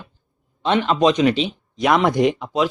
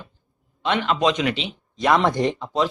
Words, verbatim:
an opportunity यामध्ये opportunity